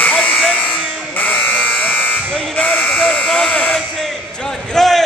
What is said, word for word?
Happy Thanksgiving! The United States Army! John, get up.